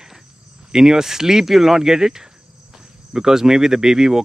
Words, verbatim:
In your sleep, you'll not get it because maybe the baby woke